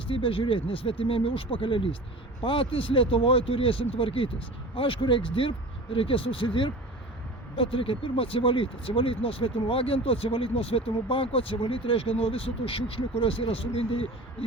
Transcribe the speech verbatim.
Valstybė žiūrėti, nesvetimėmi užpakalio lyst. Patys Lietuvoje turėsim tvarkytis. Aišku, reiks dirbti, reikės užsidirbti, bet reikia pirmą atsivalyti. Atsivalyti nuo svetimų agentų, atsivalyti nuo svetimų banko, atsivalyti reiškia nuo visų tų šiukšlių, kurios yra sulindę į